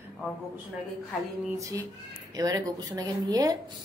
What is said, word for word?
আমার গোপুসোনাকে খাইয়ে নিয়েছি, এবারে গোপুসোনাকে নিয়ে